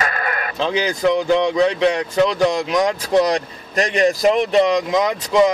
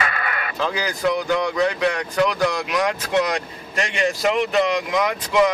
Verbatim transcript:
Okay, Soul Dog, right back. Soul Dog, Mod Squad. Take it, Soul Dog, Mod Squad.